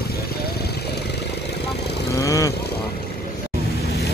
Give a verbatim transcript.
Hmm.